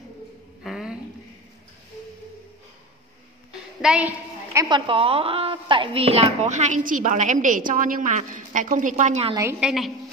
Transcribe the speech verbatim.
À. Đây em còn có, tại vì là có hai anh chị bảo là em để cho nhưng mà lại không thấy qua nhà lấy. Đây này.